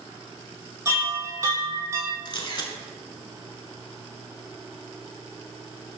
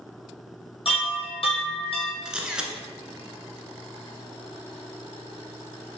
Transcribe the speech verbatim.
(no speech)